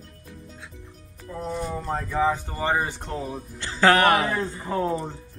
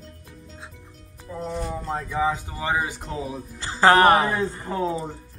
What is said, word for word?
Oh my gosh, the water is cold. The water is cold.